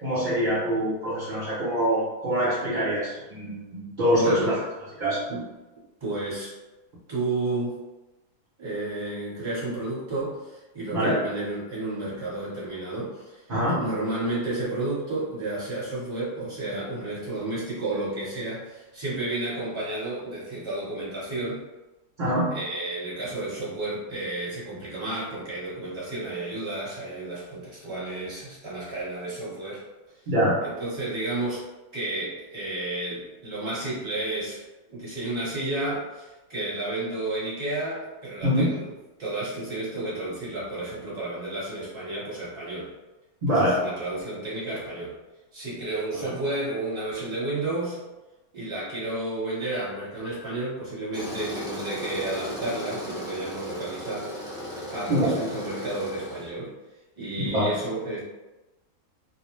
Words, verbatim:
¿cómo sería tu profesión? O sea, ¿cómo, cómo la explicarías en dos, tres Bueno, frases básicas? pues tú eh, creas un producto y lo quieres ¿Vale? vender en, en un mercado determinado. Ajá. Normalmente ese producto, ya sea software o sea un electrodoméstico o lo que sea, siempre viene acompañado de cierta documentación. Ajá. Eh, en el caso del software eh, se complica más porque hay documentación, hay ayudas, hay ayudas contextuales, están las cadenas de software. Ya. Entonces, digamos que eh, lo más simple es diseñar una silla que la vendo en IKEA, pero la Ujú. tengo, todas las instrucciones tengo que traducirlas, por ejemplo, para venderlas en España, pues a español. Pues eso es Vale. una traducción técnica a español. Si creo un Vale. software o una versión de Windows y la quiero vender al mercado en español, posiblemente tendré que adaptarla, que es lo que llamamos localizar, al Vale. respecto al mercado en español. Y Vale. eso es